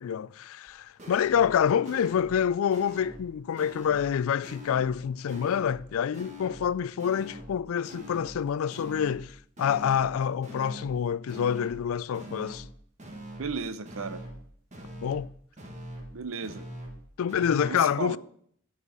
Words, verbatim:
Legal. Mas legal, cara, vamos ver, eu vou, vou ver como é que vai, vai ficar aí o fim de semana, e aí, conforme for, a gente conversa por a semana sobre a, a, a, o próximo episódio ali do Last of Us. Beleza, cara. Bom? Beleza. Então, beleza, cara. Bom...